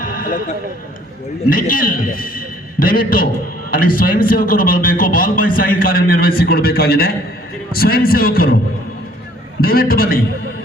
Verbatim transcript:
ನಿಖಿಲ್ ದಯವಿಟ್ಟು ಅಲ್ಲಿ ಸ್ವಯಂ ಸೇವಕರು ಬರಬೇಕು. ಬಾಲ್ ಬಾಯ್ಸ್ ಆಗಿ ಕಾರ್ಯನಿರ್ವಹಿಸಿಕೊಡ್ಬೇಕಾಗಿದೆ. ಸ್ವಯಂ ಸೇವಕರು ದಯವಿಟ್ಟು ಬನ್ನಿ.